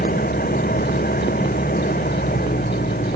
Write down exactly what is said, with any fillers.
(no speech)